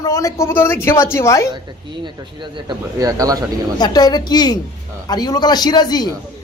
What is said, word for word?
আমরা অনেক কবুতর দেখতে পাচ্ছি ভাই, একটা কিং, একটা সিরাজি, একটা কালা শার্টিং এর মধ্যে, একটা এটা কিং আর ইয়েলো কালার সিরাজি।